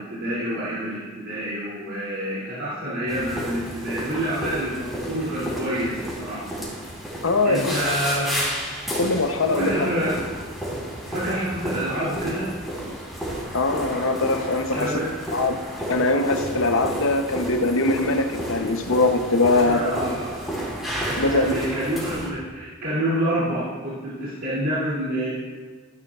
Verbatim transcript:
ابتدائي وايام الابتدائي وكان احسن ايام الابتدائي دول الاعمال المفروض كانوا كويس بصراحه. اه يعني كل مرحله فاكر فاكر الالعاب كده. اه الالعاب ده فرنسا كان ايام حصه الالعاب ده كان بيبقى اليوم الملكي بتاع الاسبوع، كنت بقى كان يوم الاربعاء كنت بتستناه